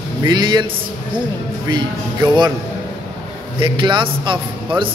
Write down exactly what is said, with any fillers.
millions whom we govern, a class of persons